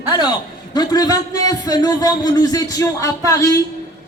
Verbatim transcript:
Alors, donc le vingt-neuf novembre, nous étions à Paris